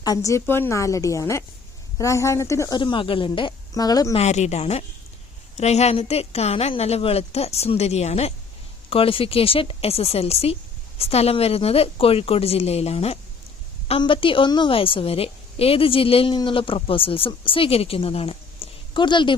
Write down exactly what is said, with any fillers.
അഞ്ച് പോയിന്റ് നാലടിയാണ്. റൈഹാനത്തിന് ഒരു മകളുണ്ട്. മകള് മാരീഡാണ്. റൈഹാനത്ത് കാണാൻ നല്ല വെളുത്ത സുന്ദരിയാണ്. Qualification S S L C. സ്ഥലം വരുന്നത് കോഴിക്കോട് ജില്ലയിലാണ്. അമ്പത്തി ഒന്ന് വയസ്സ് വരെ ഏത് ജില്ലയിൽ നിന്നുള്ള പ്രൊപ്പോസൽസും സ്വീകരിക്കുന്നതാണ്. കൂടുതൽ